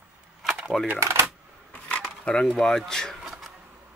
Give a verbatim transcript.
पॉलीग्राम रंगबाज